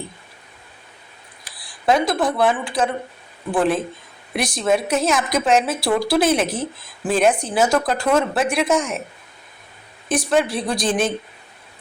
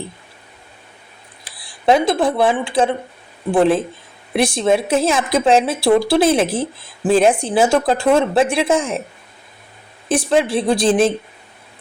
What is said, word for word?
परंतु भगवान उठकर बोले, ऋषिवर, कहीं आपके पैर में चोट तो नहीं लगी? मेरा सीना तो कठोर वज्र का है। इस पर भृगु जी ने